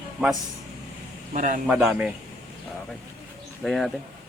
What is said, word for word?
mas marami. madami. Okay. Lagyan natin.